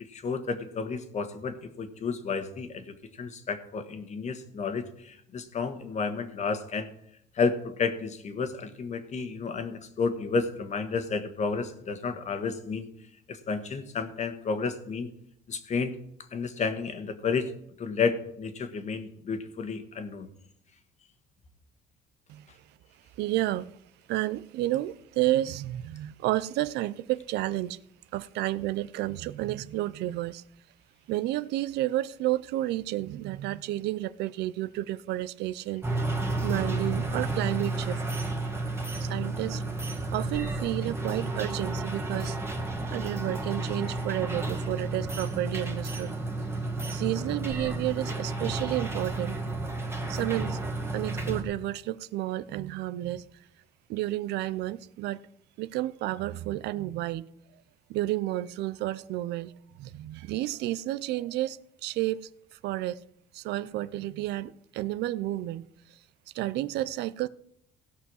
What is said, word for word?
It shows that recovery is possible if we choose wisely. Education, respect for indigenous knowledge, and the strong environment laws can help protect these rivers. Ultimately, you know, unexplored rivers remind us that the progress does not always mean expansion. Sometimes progress means restraint, understanding, and the courage to let nature remain beautifully unknown. Yeah, and you know, there's also the scientific challenge of time when it comes to unexplored rivers. Many of these rivers flow through regions that are changing rapidly due to deforestation, mining, or climate shift. Scientists often feel a quiet urgency because a river can change forever before it is properly understood. Seasonal behavior is especially important. Some ex- unexplored rivers look small and harmless during dry months but become powerful and wide during monsoons or snowmelt. These seasonal changes shapes forest, soil fertility and animal movement. Studying such cycles